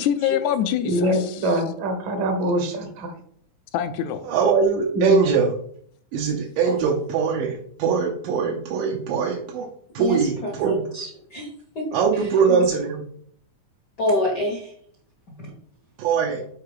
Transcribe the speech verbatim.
name of Jesus. Yes, God. Thank you, Lord. How are you, angel? Is it angel Poi? Poi, Poi, Poi, Poi, Poi, yes, Poi. How to pronounce it? Poi. Poi.